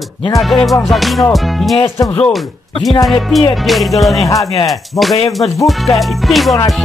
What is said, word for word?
Nie nagrywam za kino i nie jestem żul. Wina nie piję, pierdolony chamie. Mogę jebnąć wódkę i piwo na